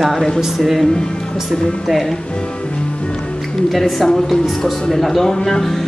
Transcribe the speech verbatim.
queste, queste tre tutele. Mi interessa molto il discorso della donna,